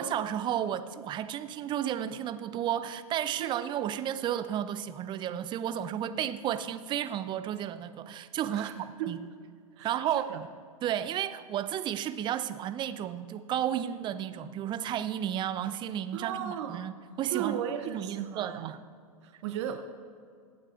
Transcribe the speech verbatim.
小时候我我还真听周杰伦听的不多，但是呢，因为我身边所有的朋友都喜欢周杰伦，所以我总是会被迫听非常多周杰伦的歌，就很好听。然后对，因为我自己是比较喜欢那种就高音的那种，比如说蔡依林啊、王心凌、张韶涵，哦，我喜欢对，我也这种音很喜色的。欢。我觉得